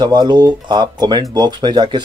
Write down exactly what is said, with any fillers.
सवालों आप comment box में जाके